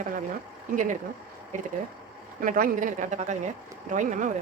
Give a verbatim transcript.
பண்ணலாம் அப்படின்னா இங்கேருந்து எடுக்கணும். எடுத்துகிட்டு நம்ம ட்ராயிங் இங்கே தான் எடுக்கிறத பார்க்காதீங்க. ட்ராயிங் நம்ம ஒரு